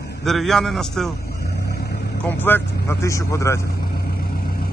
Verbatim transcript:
Дерев'яний настил, комплект на тисячу квадратів.